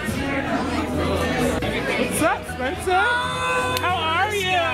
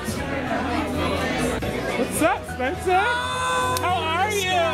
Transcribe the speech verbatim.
What's up, Spencer? Oh! How are you?